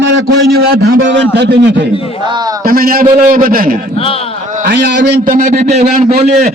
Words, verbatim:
અમારે કોઈની વાત સાંભળવાની થતી નથી. તમે ત્યાં બોલાવો બધાને. અહીંયા આવીને તમે બે વાણ બોલીએ